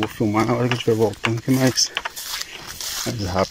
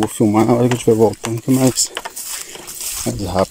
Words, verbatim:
Vou filmar na hora que eu estiver voltando, que mais, mais rápido.